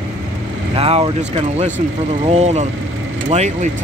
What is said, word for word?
Now we're just going to listen for the roll to lightly